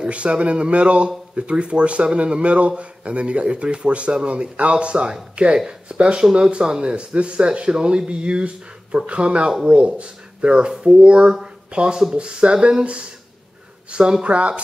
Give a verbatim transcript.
Your seven in the middle, your three, four, seven in the middle, and then you got your three, four, seven on the outside. Okay, special notes on this. This set should only be used for come out rolls. There are four possible sevens, some craps,